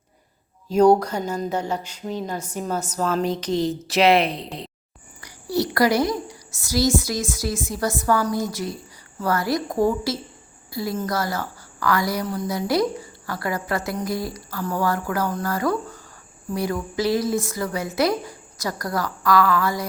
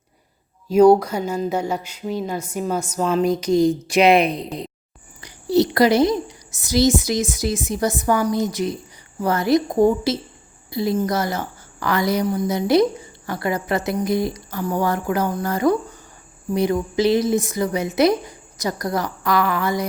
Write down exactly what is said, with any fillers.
యోగానంద లక్ష్మీ నరసింహస్వామికి జై. ఇక్కడే శ్రీ శ్రీ శ్రీ శివస్వామీజీ వారి కోటి లింగాల ఆలయం ఉందండి. అక్కడ ప్రతంగి అమ్మవారు కూడా ఉన్నారు. మీరు ప్లే లిస్ట్లో వెళ్తే చక్కగా ఆ ఆలయం